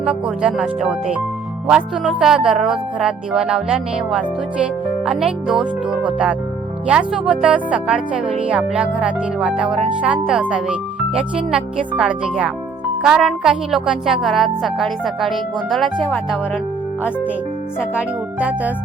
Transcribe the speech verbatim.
ऊर्जा नष्ट होते. वास्तुनुसार दररोज घरात दिवा लावल्याने वास्तूचे अनेक दोष दूर होतात. यासोबतच सकाळच्या वेळी आपल्या घरातील वातावरण शांत असावे याची नक्कीच काळजी घ्या, कारण काही लोकांच्या घरात सकाळी सकाळी गोंधळाचे वातावरण असते. सकाळी उठतातच